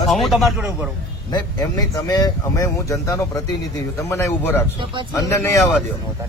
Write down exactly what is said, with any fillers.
હું તમારી જોડે ઉભો રહું. નહીં એમ નહીં, તમે અમે હું જનતાનો પ્રતિનિધિ છું, તમે નહીં ઉભો રાખશો, અમને નહીં આવવા દો.